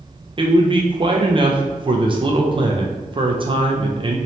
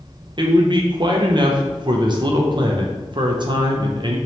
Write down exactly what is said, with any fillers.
It would be quite enough for this little planet for a time in any